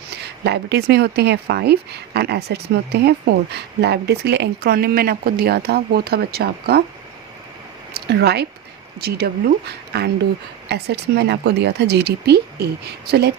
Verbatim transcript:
Liabilities में होते हैं फाइव एंड एसेट्स में होते हैं फोर। लायबिलिटीज़ के लिए एक्रोनिम मैंने आपको दिया था, वो था बच्चा आपका ripe, ji W, and assets में मैंने आपको दिया था G D P A. So let